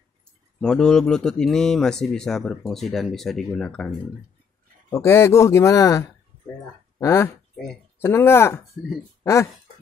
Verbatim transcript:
Modul Bluetooth ini masih bisa berfungsi dan bisa digunakan. Oke, Guh, gimana? Hah? Seneng nggak? Hah?